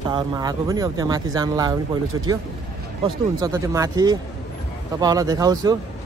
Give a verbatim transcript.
टावरमा आएको पनि अब त्यहाँ माथि जान लाग्यो भने पहिलोचोटि हो कस्तो हुन्छ त त्यो माथि तपाईहरुलाई देखाउँछु